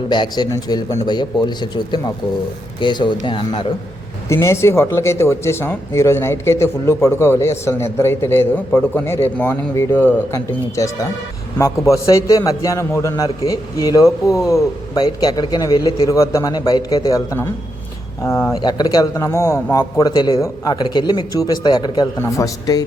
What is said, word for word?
Back side నుంచి వెళ్ళిపోండి భయ్య, పోలీసులు చూస్తే మాకు కేసు అవుద్ది అని అన్నారు. తినేసి హోటల్కి అయితే వచ్చేసాం. ఈరోజు నైట్కి అయితే ఫుల్ పడుకోవాలి, అసలు నిద్ర అయితే లేదు. పడుకొని రేపు మార్నింగ్ వీడియో కంటిన్యూ చేస్తాం. మాకు బస్సు అయితే మధ్యాహ్నం మూడున్నరకి. ఈలోపు బయటకి ఎక్కడికైనా వెళ్ళి తిరిగొద్దామని బయటకి అయితే వెళ్తున్నాం. ఎక్కడికి వెళ్తున్నామో మాకు కూడా తెలియదు. అక్కడికి వెళ్ళి మీకు చూపిస్తాను ఎక్కడికి వెళ్తున్నాము. ఫస్ట్